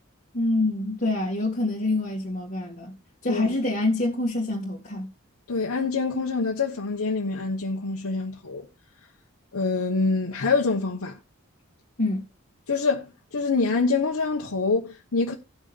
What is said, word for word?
嗯，对啊，有可能是另外一只猫干的，这还对是得按监控摄像头看。对，安监控摄像头，在房间里面安监控摄像头。嗯，还有一种方法，嗯就是就是你安监控摄像头，你可